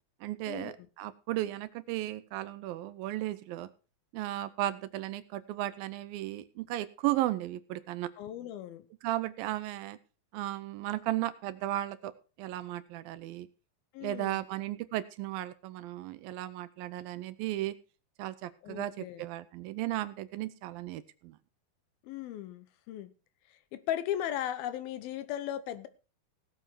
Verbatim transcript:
అంటే హ్మ్. అప్పుడు ఎనకటి కాలంలో ఓల్డ్ ఏజ్‌లో ఆహ్, పద్ధతులని, కట్టుబాట్లనేవి ఇంకా ఎక్కువగా ఉండేవి ఇప్పటి కన్నా. అవునవును. కాబట్టి ఆమె ఆహ్, మనకన్నా పెద్దవాళ్ళతో ఎలా మాట్లాడాలి? లేదా హ్మ్. మన ఇంటికొచ్చిన వాళ్ళతో మనం ఎలా మాట్లాడాలనేది చాలా చక్కగా ఓకే. చెప్పేవారండి. నేను ఆమె దగ్గర నుంచి చాలా నేర్చుకున్నాను. హ్మ్. హ్మ్. ఇప్పటికి మరి ఆహ్, అవి మీ జీవితంలో పెద్ద